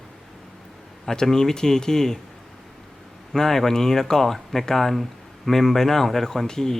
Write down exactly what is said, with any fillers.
อาจจะมีวิธีที่ง่ายกว่านี้แล้วก็ในการเมมใบหน้าของแต่ละคนที่